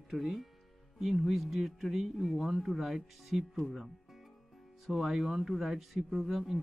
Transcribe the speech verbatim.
directory in which directory you want to write C program. So I want to write C program in